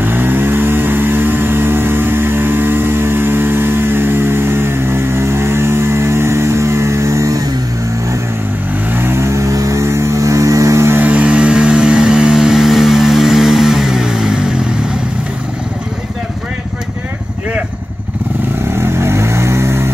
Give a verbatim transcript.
(no speech)